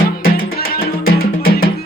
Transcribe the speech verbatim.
(no speech)